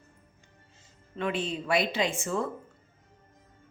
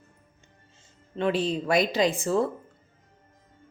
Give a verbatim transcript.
ನೋಡಿ white rice,